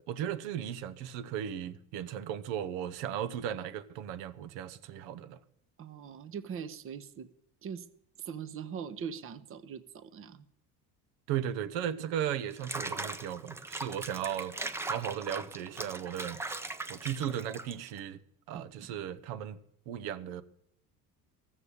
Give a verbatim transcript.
我觉得最理想就是可以远程工作，我想要住在哪一个东南亚国家是最好的了。哦，就可以随时就是什么时候就想走就走那样。对对对，这这个也算是我的目标吧，是我想要好好的了解一下我的我居住的那个地区啊、就是他们不一样的